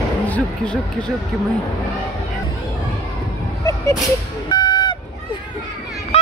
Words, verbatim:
Жопки, жопки, жопки мои.